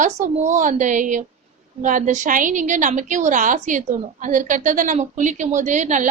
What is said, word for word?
வாசமும் அந்த அந்த ஷைனிங்கும் நமக்கே ஒரு ஆசையை தோணும். அதற்கடுத்ததான் நம்ம குளிக்கும் போது நல்லா